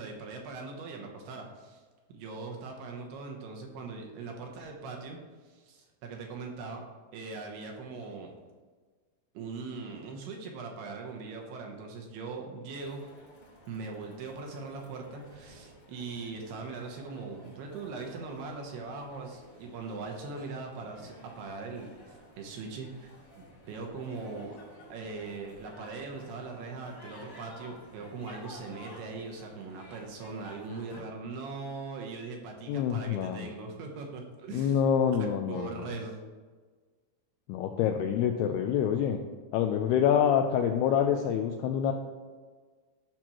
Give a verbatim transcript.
para ir pagando todo y me acostara. Yo estaba pagando todo, entonces cuando en la puerta del patio, la que te comentaba, eh, había como un, un switch para apagar el bombillo afuera. Entonces yo llego, me volteo para cerrar la puerta y estaba mirando así como la vista normal hacia abajo, y cuando alzo la mirada para apagar el, el switch, veo como eh, la pared donde estaba la reja del otro patio, veo como algo se mete ahí, o sea, como una persona, algo muy raro. No, y yo dije, patica, no, ¿para qué no. te tengo? No, no, no. No, terrible, terrible, oye. A lo mejor era Karen Morales ahí buscando una